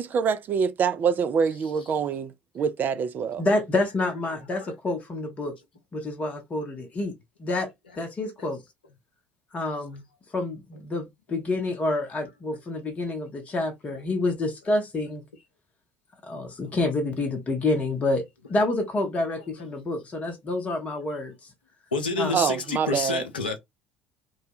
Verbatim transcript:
correct me if that wasn't where you were going with that as well. That that's not my. That's a quote from the book, which is why I quoted it. He that that's his quote. Um, from the beginning, or I, well, from the beginning of the chapter, he was discussing. Oh, so it can't really be the beginning, but that was a quote directly from the book. So that's those aren't my words. Was it in the sixty percent? Because I.